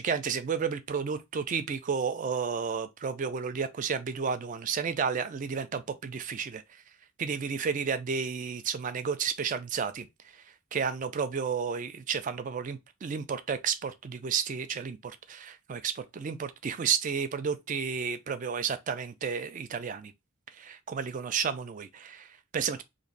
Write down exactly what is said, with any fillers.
Chiaramente se vuoi proprio il prodotto tipico, eh, proprio quello lì a cui sei abituato quando sei in Italia, lì diventa un po' più difficile. Ti devi riferire a dei, insomma, negozi specializzati che hanno proprio, i- cioè fanno proprio l'im- l'import-export di questi, cioè l'import, no, export, l'import di questi prodotti proprio esattamente italiani, come li conosciamo noi. Per esempio,